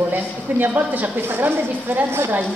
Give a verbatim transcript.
E quindi a volte c'è questa grande differenza tra